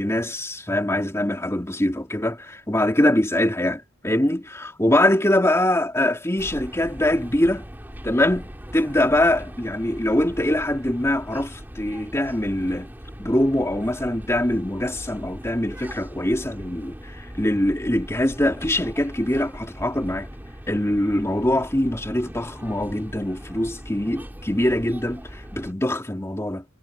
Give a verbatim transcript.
ناس فاهم عايزه تعمل حاجات بسيطه وكده، وبعد كده بيساعدها يعني فاهمني. وبعد كده بقى آه، في شركات بقى كبيره، تمام، تبدا بقى يعني لو انت الى حد ما عرفت تعمل برومو او مثلا تعمل مجسم او تعمل فكره كويسه لل... لل... للجهاز ده، في شركات كبيره هتتعاقد معاك. الموضوع فيه مصاريف ضخمه جدا وفلوس كبير... كبيره جدا بتتضخ في الموضوع ده.